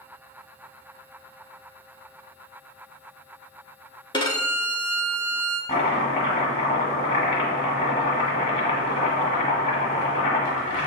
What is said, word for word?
(no speech)